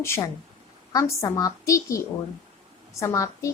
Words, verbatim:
क्षण हम समाप्ति की ओर समाप्ति